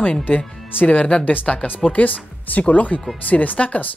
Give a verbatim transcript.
si de verdad destacas, porque es psicológico. Si destacas,